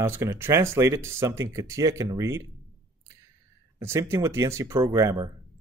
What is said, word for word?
Now it's going to translate it to something CATIA can read. And same thing with the N C programmer.